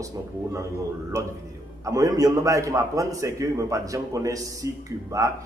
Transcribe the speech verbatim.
pour dans l'autre vidéo. À moi-même, il y a un bagage qui m'apprend, c'est que je ne sais pas si Cuba